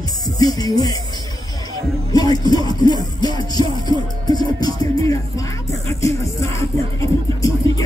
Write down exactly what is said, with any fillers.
You'll be wet like clockwork, like chocolate. Cause your bitch gave me that flopper, I cannot stop her. I put that pussy